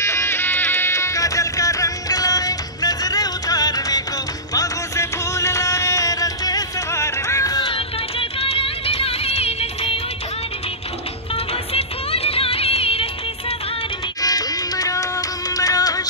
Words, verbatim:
काजल का रंग लाए नजरें उतारने को, बागों से फूल लाए रस्ते सवारने को। काजल का रंग लाए नजरें उतारने को, बागों से फूल लाए रस्ते सवारने को। बुमरो बुमरो